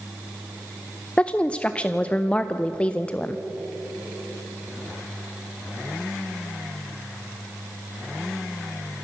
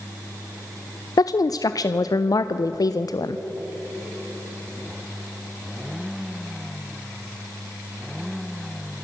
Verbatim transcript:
Such an instruction was remarkably pleasing to him.